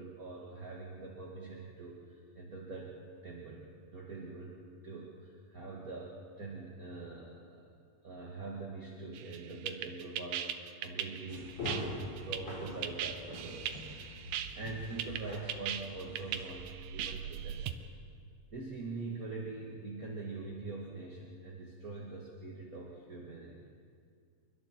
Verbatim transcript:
or having the permission to enter the temple, not eligible to have the ten uh, uh, have the wish to enter the temple was completely blocked by the emperor. And human rights was also not given to them. This inequality weakened the unity of nations and destroyed the spirit of humanity.